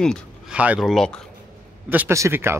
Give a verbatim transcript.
Segundo hydrolock da especificado.